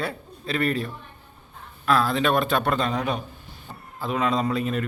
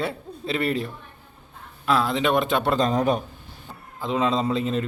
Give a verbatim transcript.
ഒരു വീഡിയോ ആ അതിൻ്റെ കുറച്ച് അപ്പുറത്താണ് കേട്ടോ. അതുകൊണ്ടാണ് നമ്മളിങ്ങനെ ഒരു